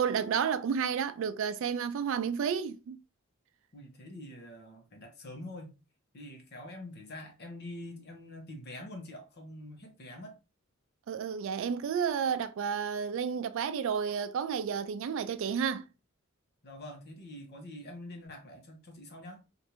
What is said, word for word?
Đợt đó là cũng hay đó, được ờ, xem pháo hoa miễn phí. Ui, thế thì ờ, phải đặt sớm thôi. Thế thì khéo em phải ra em đi em tìm vé luôn chị ạ, không hết vé mất. Ừ, ừ, vậy em cứ ờ, đặt ờ, lên đặt vé đi, rồi ờ, có ngày giờ thì nhắn lại cho chị ha. Dạ vâng, thế thì có gì em liên lạc lại cho cho chị sau nhá.